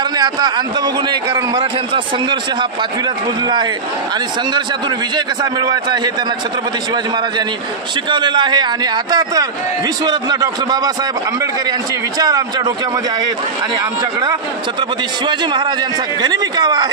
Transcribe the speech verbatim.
आता अंत बघू नये, कारण मराठ्यांचा संघर्ष हा पाचवीलाच पुजलेला आहे आणि संघर्षातून विजय कसा मिळवायचा हे त्यांना छत्रपती शिवाजी महाराज यांनी शिकवलेलं आहे। आणि आता तर विश्वरत्न डॉक्टर बाबासाहेब आंबेडकर यांचे विचार आमच्या डोक्यामध्ये आहेत आणि आमच्याकडे छत्रपती शिवाजी महाराज यांचा गनिमी कावा आहे।